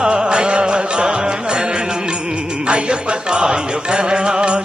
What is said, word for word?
శరణం అయ్యప్ప స్వామి శరణం